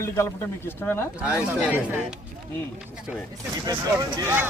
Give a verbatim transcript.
కలపటం మీకు ఇష్టమేనా? ఇష్టమే.